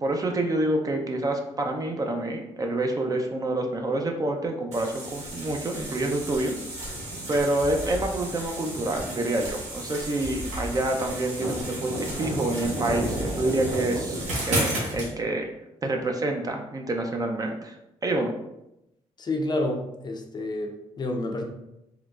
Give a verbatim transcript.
Por eso es que yo digo que quizás para mí, para mí, el béisbol es uno de los mejores deportes en comparación con muchos, incluyendo el tuyo, pero es, es más por un tema cultural, diría yo. No sé si allá también tienes un deporte fijo en el país, que tú dirías que es eh, el que te representa internacionalmente. Ahí vamos. Sí, claro. Este, digo, me,